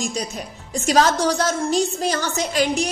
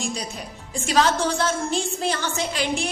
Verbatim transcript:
जीते थे। इसके बाद दो हज़ार उन्नीस में यहां से एनडीए